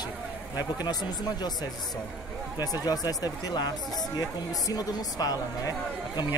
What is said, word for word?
Não é porque nós somos uma diocese só. Então essa diocese deve ter laços. E é como o Sínodo nos fala, né? A caminhada